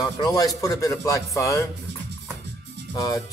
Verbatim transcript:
I can always put a bit of black foam uh,